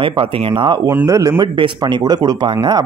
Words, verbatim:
பார்த்தீங்கன்னா ஒன்று limit base பண்ணி கூட கொடுப்பாங்க.